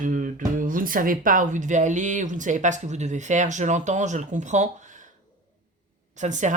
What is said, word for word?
de, de vous ne savez pas où vous devez aller, vous ne savez pas ce que vous devez faire. Je l'entends, je le comprends. Ça ne sert à